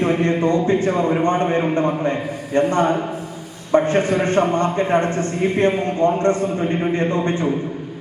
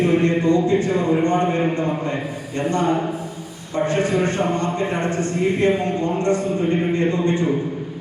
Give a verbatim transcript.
തോപ്പിച്ചവർ ഒരുപാട് പേരുണ്ട് മക്കളെ. എന്നാൽ ഭക്ഷ്യസുരക്ഷ മാർക്കറ്റ് അടച്ച് സി പി എമ്മും കോൺഗ്രസും ട്വന്റി ട്വന്റിയെ തോപ്പിച്ചു.